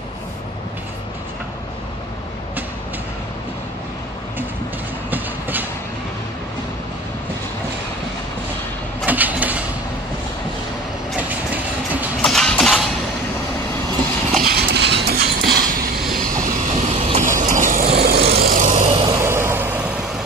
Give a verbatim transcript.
(no speech)